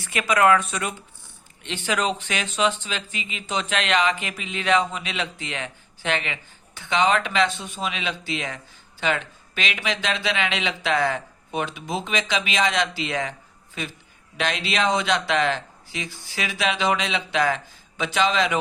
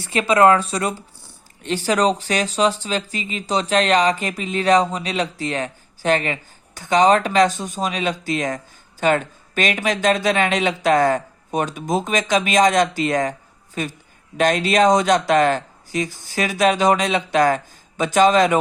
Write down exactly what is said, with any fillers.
इसके परिणाम स्वरूप इस रोग से स्वस्थ व्यक्ति की त्वचा या आंखें पीली होने लगती है। सेकंड, थकावट महसूस होने लगती है। थर्ड, पेट में दर्द रहने लगता है। फोर्थ, भूख में कमी आ जाती है। फिफ्थ, डायरिया हो जाता है। सिक्स, सिर दर्द होने लगता है। बचाव है रोग